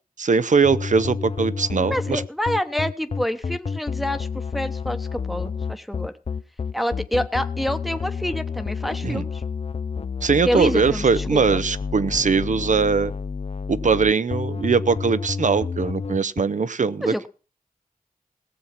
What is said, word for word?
Sim, foi ele que fez o Apocalipse Now. Mas, mas... vai à net e põe filmes realizados por Francis Ford Coppola, se faz favor. Ela tem, ele, ele tem uma filha que também faz filmes. Sim, eu estou a ver, foi, mas conhecidos é O Padrinho e Apocalipse Now, que eu não conheço mais nenhum filme. Mas eu...